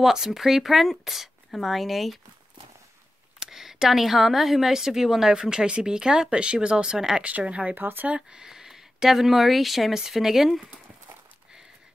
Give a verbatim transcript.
Watson preprint, Hermione. Dani Harmer, who most of you will know from Tracy Beaker, but she was also an extra in Harry Potter. Devon Murray, Seamus Finnegan.